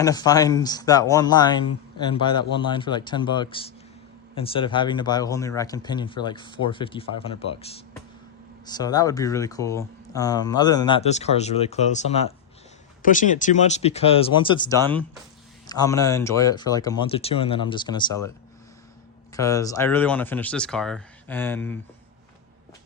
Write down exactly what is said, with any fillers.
to find that one line and buy that one line for like ten bucks instead of having to buy a whole new rack and pinion for like four fifty, five hundred bucks. So that would be really cool. Um, other than that, this car is really close. I'm not pushing it too much because once it's done, I'm going to enjoy it for like a month or two and then I'm just going to sell it. Because I really want to finish this car. And